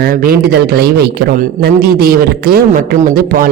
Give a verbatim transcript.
வேண்டுதல்களை வைக்கிறோம். நந்தி தேவருக்கு மற்றும் வந்து பால்